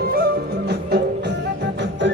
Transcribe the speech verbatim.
(no speech)